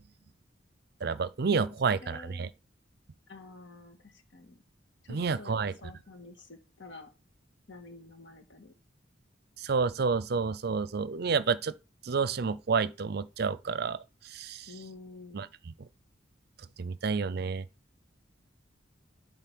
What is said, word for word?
ただやっぱ海は怖いからね。ああ、確かに。ちょっ海はとなんか怖いから。そのミスったら波に飲まれたり。そうそうそうそうそう。海はやっぱちょっとどうしても怖いと思っちゃうから。うーん。まあでも、撮ってみたいよね。